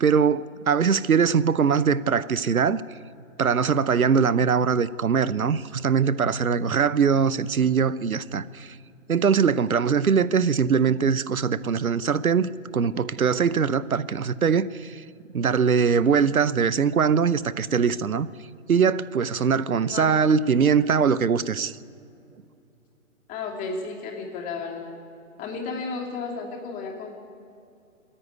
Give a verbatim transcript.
pero a veces quieres un poco más de practicidad para no estar batallando la mera hora de comer, ¿no? Justamente para hacer algo rápido, sencillo y ya está. Entonces la compramos en filetes y simplemente es cosa de ponerla en el sartén con un poquito de aceite, ¿verdad? Para que no se pegue, darle vueltas de vez en cuando y hasta que esté listo, ¿no? Y ya tú puedes sazonar con sal, pimienta o lo que gustes. Ah, ok, sí, qué rico, la verdad. A mí también me gusta bastante como ya con